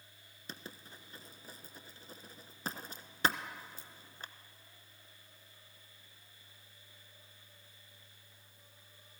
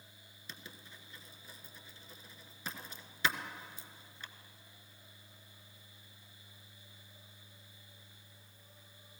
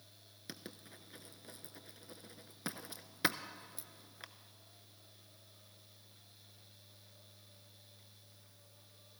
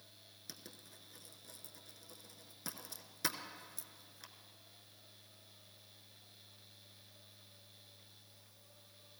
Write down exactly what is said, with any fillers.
(no speech)